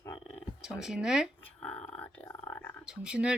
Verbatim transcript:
정신을 차려라. 정신을